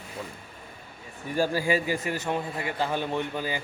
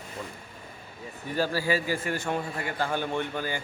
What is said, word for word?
যদি আপনার হেলথ গ্যাসের সমস্যা থাকে তাহলে মোবিল পানি